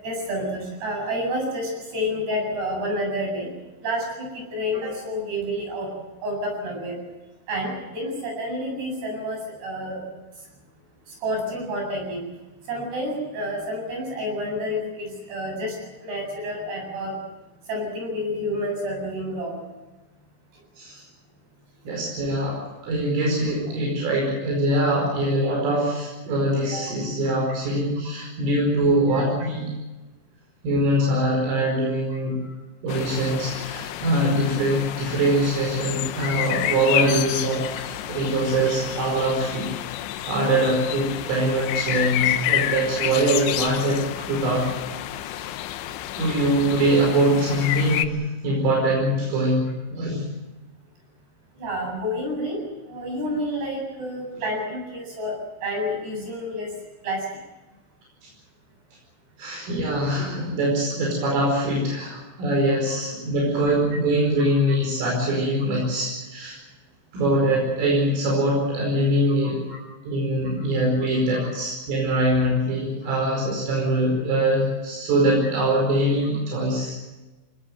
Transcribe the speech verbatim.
Yes, Santosh. Uh, I was just saying that uh, one other day. Last week it rained so heavily out, out of nowhere, and then suddenly the sun was uh, s- scorching hot again. Sometimes, uh, sometimes I wonder if it's uh, just natural and or something we humans are doing wrong. Yes, yeah, you guess it, it right. Yeah, a lot of uh, this is actually due to what humans are uh, doing pollutions, uh, different differentiation, uh, overuse of resources, all of it added up to climate change. Uh, that's why I wanted to talk to you today about something important going on. Yeah, going green. Uh, you mean like uh, planting trees or and using less plastic? Yeah, that's that's part of it. Uh, yes, but go, going green is actually much broader. It's about uh, living in in a way that's environmentally uh, sustainable, uh, so that our daily choice.